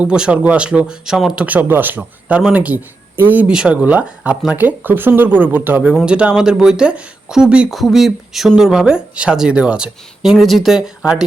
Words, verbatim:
উপসর্গ আসলো, সমার্থক শব্দ আসলো, তার মানে কি এই বিষয়গুলা আপনাকে খুব সুন্দর করে পড়তে হবে এবং যেটা আমাদের বইতে খুবই খুবই সুন্দরভাবে সাজিয়ে দেওয়া আছে। ইংরেজিতে আর্টিকেল